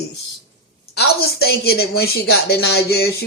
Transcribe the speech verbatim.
I was thinking that when she got to Nigeria, she